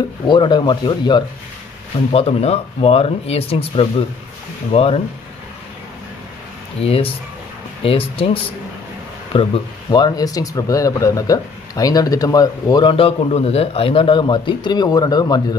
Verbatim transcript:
ஓராண்டாக மாற்றியவர் யார் நம்ம பார்த்தோம்னா வாரன் ஏஸ்டிங்ஸ் பிரபு. வாரன் ஏஸ் ஏஸ்டிங்ஸ் பிரபு வாரன் ஏஸ்டிங்ஸ் பிரபு தான் என்ன பண்ணுறாருனாக்கா ஐந்தாண்டு திட்டமாக ஓராண்டாக கொண்டு வந்ததை ஐந்தாண்டாக மாற்றி திரும்பி ஓராண்டாக மாற்றிடுறாரு.